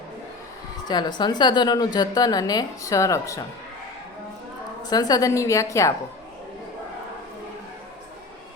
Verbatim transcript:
ચાલો, સંસાધનોનું જતન અને સંરક્ષણ. સંસાધનની વ્યાખ્યા આપો.